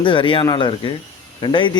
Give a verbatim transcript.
வந்து ஹரியானாவில் இருக்குது. ரெண்டாயிரத்தி